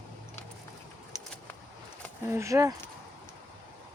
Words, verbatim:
Вже